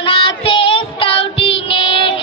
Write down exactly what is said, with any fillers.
নাচে